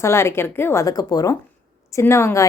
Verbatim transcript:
மசாலா அரைக்கிறதுக்கு வதக்க போகிறோம். சின்ன வெங்காயம்